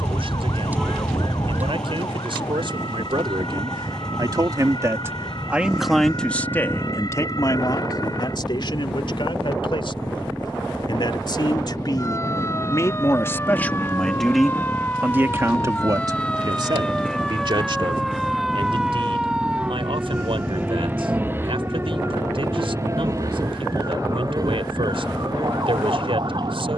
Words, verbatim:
potions again. And when I came to discourse with my brother again, I told him that I inclined to stay and take my lot in that station in which God had placed me, and that it seemed to be made more especially my duty on the account of what I have said and be judged of. And indeed, I often wonder that after the prodigious numbers of people that went away at first, there was yet so